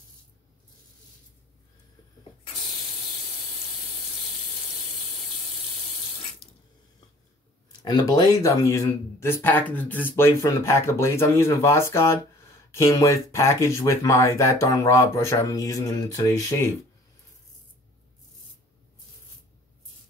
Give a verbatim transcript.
And the blade I'm using, this pack, this blade from the pack of blades I'm using, Voskhod, came with, packaged with my That Darn Raw brush I'm using in today's shave.